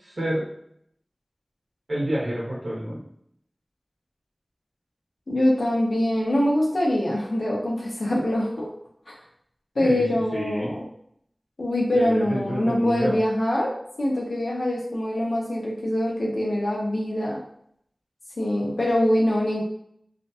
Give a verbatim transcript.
ser el viajero por todo el mundo. Yo también, no me gustaría, debo confesarlo, Sí, sí, sí. pero, uy, pero Sería no, no poder entretenido. viajar, siento que viajar es como de lo más enriquecedor que tiene la vida, sí, pero uy, no, ni